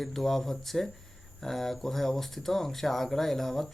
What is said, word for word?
দোয়াব হচ্ছে কোথায় অবস্থিত? অংশে আগ্রা, এলাহাবাদ